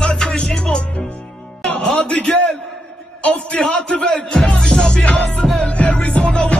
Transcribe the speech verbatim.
Sag mich Ivo. Hadi gel auf die harte Welt. Treff dich auf wie Arsenal, Arizona.